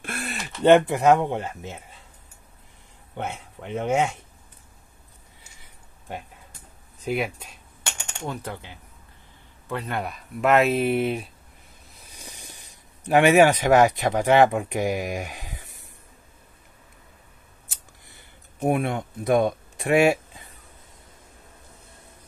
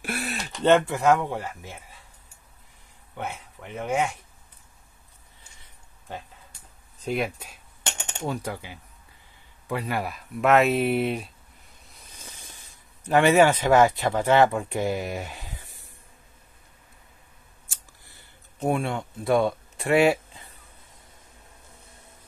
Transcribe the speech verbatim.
Ya empezamos con las mierdas. Bueno, pues lo que hay. Venga, siguiente. Un token. Pues nada, va a ir... La media no se va a echar para atrás porque... Uno, dos, tres...